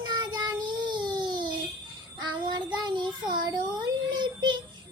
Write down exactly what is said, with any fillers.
না জানি আমার গানে সরল লিপি